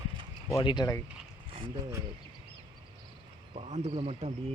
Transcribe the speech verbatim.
ஓடிட்டு அந்த பாந்துக்குள்ள மட்டும் அப்படியே